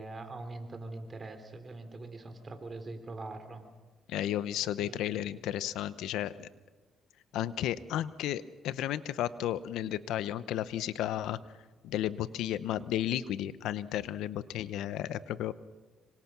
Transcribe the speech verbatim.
aumentano l'interesse ovviamente, quindi sono stracurioso di provarlo. Eh, io ho visto dei trailer interessanti, cioè anche, anche è veramente fatto nel dettaglio, anche la fisica delle bottiglie, ma dei liquidi all'interno delle bottiglie è proprio